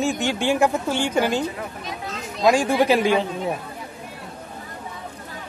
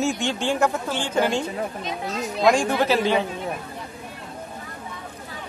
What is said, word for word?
Ini dia dia yang kapet tulis ni, mana itu bukan dia.